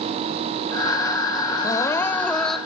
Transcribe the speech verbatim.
(no speech)